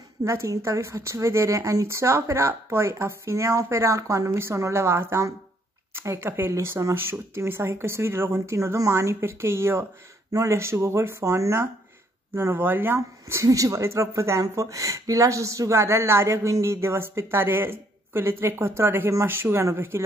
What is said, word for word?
la tinta vi faccio vedere a inizio opera, poi a fine opera quando mi sono lavata e i capelli sono asciutti. Mi sa che questo video lo continuo domani perché io non li asciugo col phon, non ho voglia, mi ci vuole troppo tempo, li lascio asciugare all'aria, quindi devo aspettare quelle tre quattro ore che mi asciugano perché